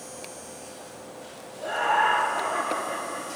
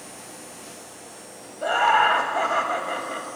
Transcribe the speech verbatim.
(no speech)